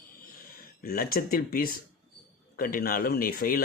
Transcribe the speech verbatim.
லட்சத்தில் ஃபீஸ் கட்டினாலும் நீ ஃபெயில்